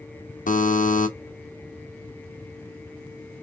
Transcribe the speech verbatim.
(no speech)